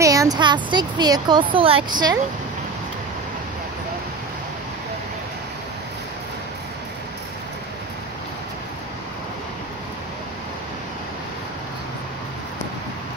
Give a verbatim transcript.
Fantastic vehicle selection.